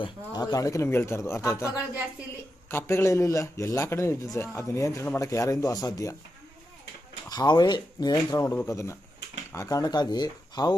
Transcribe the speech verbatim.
ಆ ಕಾರಣಕ್ಕೆ ನಿಮ್ಗೆ ಹೇಳ್ತಾ ಇರೋದು. ಅರ್ಥ ಆಯ್ತಾ? ಕಪ್ಪೆಗಳೇನಿಲ್ಲ, ಎಲ್ಲ ಕಡೆ ಇರ್ತದೆ. ಅದು ನಿಯಂತ್ರಣ ಮಾಡೋಕ್ಕೆ ಯಾರಿಂದೂ ಅಸಾಧ್ಯ. ಹಾವೇ ನಿಯಂತ್ರಣ ಮಾಡ್ಬೇಕು ಅದನ್ನು. ಆ ಕಾರಣಕ್ಕಾಗಿ ಹಾವು